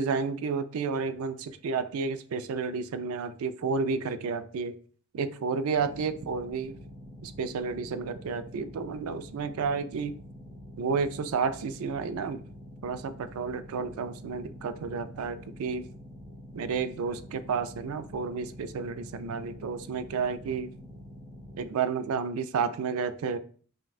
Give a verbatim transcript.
Design की होती है और एक वन सिक्सटी आती है, स्पेशल एडिशन में आती है, फोर वी करके आती है, एक फोर वी आती है, एक फोर वी स्पेशल एडिशन करके आती है। तो मतलब उसमें क्या है कि वो एक सौ साठ सीसी में आई ना, थोड़ा सा पेट्रोल वेट्रोल का उसमें दिक्कत हो जाता है, क्योंकि मेरे एक दोस्त के पास है ना फोर वी स्पेशल एडिशन वाली। तो उसमें क्या है कि एक बार मतलब हम भी साथ में गए थे